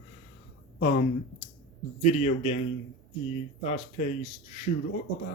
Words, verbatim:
um, video game, the fast-paced shooter about